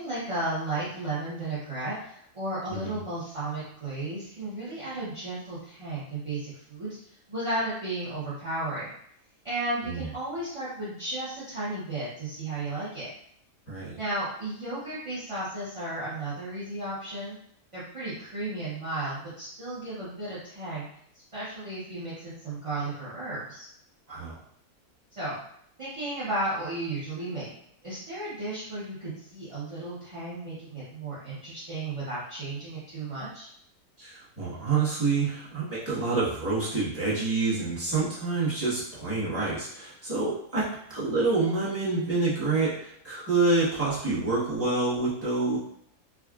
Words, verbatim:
Like a light lemon vinaigrette or a little Hmm. balsamic glaze can really add a gentle tang to basic foods without it being overpowering. And you can Mm, always start with just a tiny bit to see how you like it. right. Now, yogurt based sauces are another easy option. They're pretty creamy and mild, but still give a bit of tang, especially if you mix in some garlic or herbs. Wow. So, thinking about what you usually make, is there a dish where you could see a little tang making it more interesting without changing it too much? Well, honestly, I make a lot of roasted veggies and sometimes just plain rice. So I think a little lemon vinaigrette could possibly work well with those.